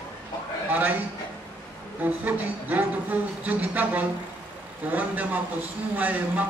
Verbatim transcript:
Para o footing go to full to gitabon, o wanda ma ko suma e ma